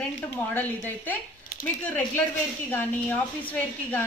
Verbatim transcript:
print model ఇదైతే మీకు regular wear కి గానీ ఆఫీస్ వేర్ కి గానీ